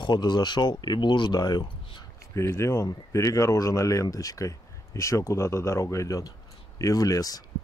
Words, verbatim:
Хода зашел и блуждаю. Впереди он перегорожена ленточкой. Еще куда-то дорога идет. И в лес.